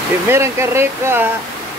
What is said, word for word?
Eh, meron ka reko ah.